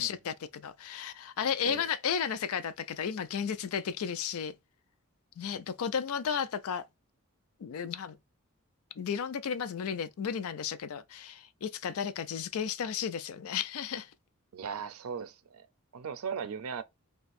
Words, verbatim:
シュッてやっていくの。あれ、映画の、映画の世界だったけど、今現実でできるし、ね、どこでもドアとか、ねまあ、理論的にまず無理で、無理なんでしょうけど、いつか誰か実現してほしいですよね。いやー、そうですね。でもそういうのは夢あ